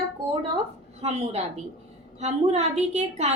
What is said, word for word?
Code of Hammurabi. Hammurabi के